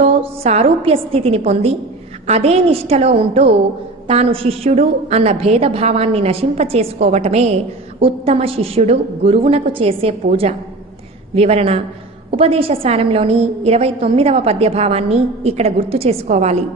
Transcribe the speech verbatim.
సారూప్య స్థితిని పొంది అదే నిష్ఠలో ఉంటూ తాను శిష్యుడు అన్న భేదభావాన్ని నశింపచేసుకోవటమే ఉత్తమ శిష్యుడు గురువునకు చేసే పూజ. వివరణ: ఉపదేశ సారంలోని ఇరవై తొమ్మిదవ పద్యభావాన్ని ఇక్కడ గుర్తు చేసుకోవాలి.